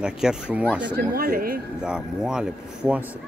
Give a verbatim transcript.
Dar chiar frumoasă, da, moale, da, moale, pufoasă.